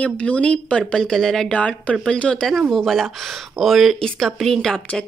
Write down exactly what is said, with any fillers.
ये ब्लू नहीं purple colour है, डार्क पर्पल जो होता है ना वो वाला। और इसका प्रिंट आप चेक